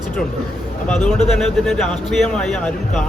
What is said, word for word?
വെച്ചിട്ടുണ്ട്. അപ്പോൾ അതുകൊണ്ട് തന്നെ ഇതിന് രാഷ്ട്രീയമായി ആരും